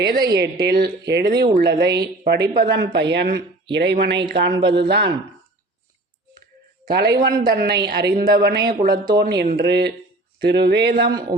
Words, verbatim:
வேத ஏட்டில் எழுதியுள்ளதை படிப்பதன் பயன் இறைவனை காண்பதுதான். தலைவன் தன்னை அறிந்தவனே குலத்தோன் என்று திருவேதம்